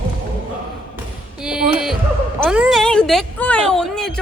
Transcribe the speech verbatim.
이 언니 이거 내 거예요. 언니 좀